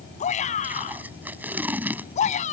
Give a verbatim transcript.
Booyah! Booyah!